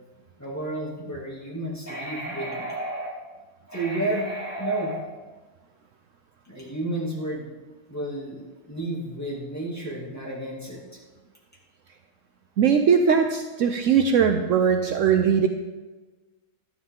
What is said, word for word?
A world where humans live with, so where no, humans were, will live with nature, not against it. Maybe that's the future birds are leading.